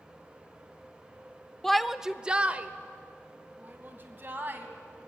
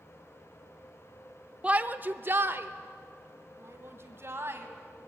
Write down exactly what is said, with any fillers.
Why won't you die? Why won't you die?